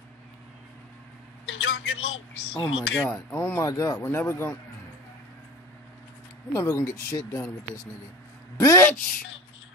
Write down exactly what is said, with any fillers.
Y'all get loose. Oh my okay? god. Oh my god. We're never gonna We're never gonna get shit done with this nigga. Bitch!